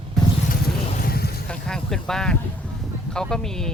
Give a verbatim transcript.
ข้างๆเพื่อนบ้านเขาก็มี